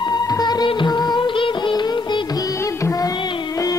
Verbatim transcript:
कर लूंगी जिंदगी भर